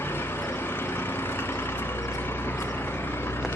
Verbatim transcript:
(no speech)